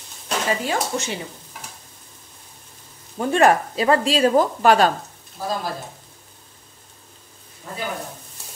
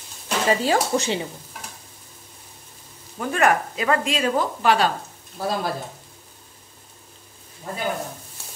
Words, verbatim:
এটা দিয়েও কষে নেব বন্ধুরা। এবার দিয়ে দেব বাদাম বাদাম ভাজা ভাজা বাদাম।